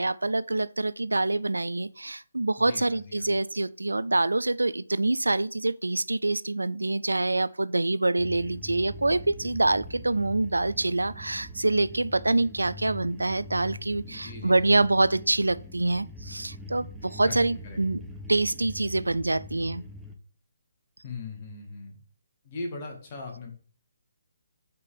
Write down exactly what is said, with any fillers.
आप अलग-अलग तरह की दालें बनाइए, बहुत जी हाँ, सारी जी हाँ। चीज़ें ऐसी होती हैं और दालों से तो इतनी सारी चीज़ें टेस्टी-टेस्टी बनती हैं, चाहे आप वो दही बड़े ले लीजिए या कोई भी चीज़ दाल के तो मूँग दाल चिला से लेके पता नहीं क्या-क्या बनता है, दाल की जी, जी, जी। बड़ियाँ बहुत अच्छी लगती हैं, तो बहुत सारी करेक्ट, करेक्ट। उम, टेस्टी चीज़ें बन जाती हैं। हुँ, हुँ, हुँ। ये बड़ा अच्छा आपने